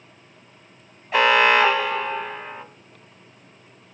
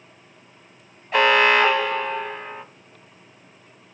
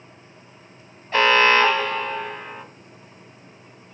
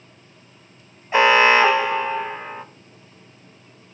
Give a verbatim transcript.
(no speech)